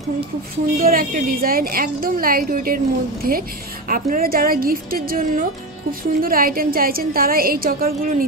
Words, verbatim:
খুব সুন্দর একটা ডিজাইন, একদম লাইট ওয়েটের মধ্যে। আপনারা যারা গিফটের জন্য খুব সুন্দর আইটেম চাইছেন তারা এই চকারগুলো